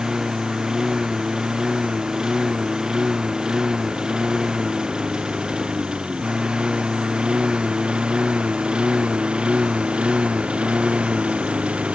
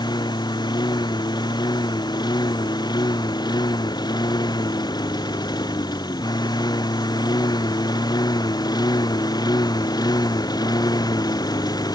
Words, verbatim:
(no speech)